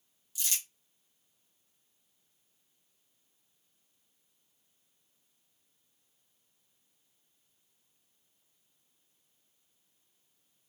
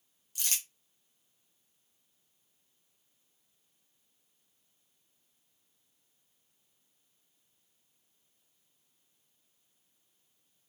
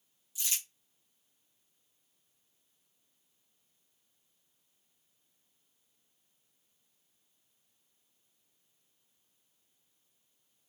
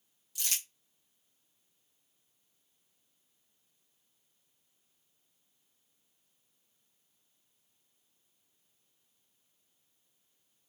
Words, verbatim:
(no speech)